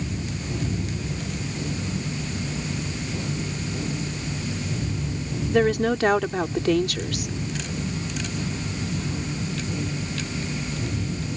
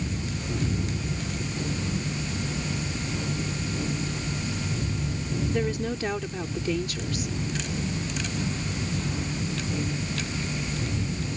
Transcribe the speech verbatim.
There is no doubt about the dangers.